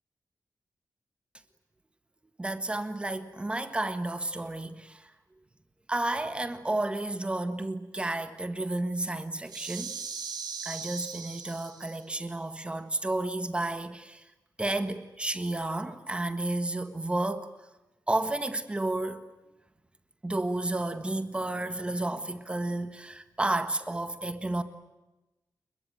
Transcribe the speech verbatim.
That sounds like my kind of story. I am always drawn to character driven science fiction. I just finished a collection of short stories by Ted Chiang, and his work often explore those uh, deeper philosophical parts of technology.